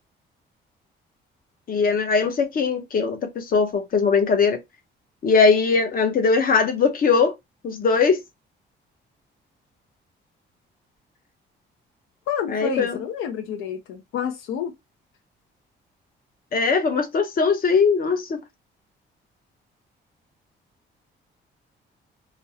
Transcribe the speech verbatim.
E aí eu não sei quem, quem outra pessoa falou- fez uma brincadeira. E aí ela entendeu errado e bloqueou os dois. Quando Aí foi foi, isso? Eu não lembro direito. Com a Su? é, foi uma situação isso aí, nossa.